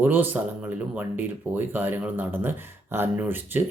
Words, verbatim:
ഓരോ സ്ഥലങ്ങളിലും വണ്ടിയിൽ പോയി കാര്യങ്ങൾ നടന്ന് അന്വേഷിച്ച്